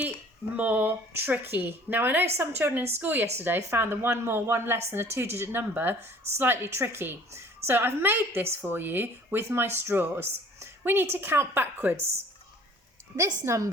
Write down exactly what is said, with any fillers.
more tricky. Now, I know some children in school yesterday found the one more, one less than a two-digit number slightly tricky. So I've made this for you with my straws. We need to count backwards. This number